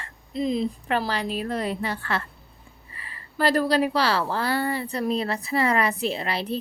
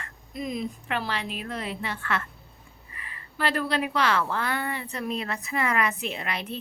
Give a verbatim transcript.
อืม ประมาณนี้เลยนะคะ มาดูกันดีกว่าว่า จะมีลัคนาราศีอะไรที่